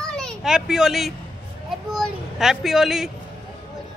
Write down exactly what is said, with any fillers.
Happy Holi, happy Holi.